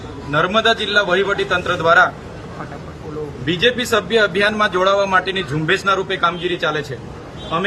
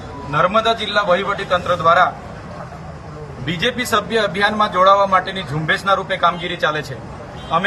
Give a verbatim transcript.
નર્મદા જિલ્લા વહીવટી તંત્ર દ્વારા બીજેપી સભ્ય અભિયાનમાં જોડાવા માટેની ઝુંબેશના રૂપે કામગીરી ચાલે છે। અમે